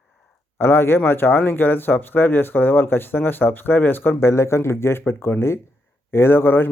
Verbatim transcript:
అలాగే మా channel ఇంకెవరైతే subscribe చేసుకోలేదో వాళ్ళు ఖచ్చితంగా సబ్స్క్రైబ్ చేసుకొని బెల్ ఐకాన్ క్లిక్ చేసి పెట్టుకోండి. ఏదో ఒక రోజు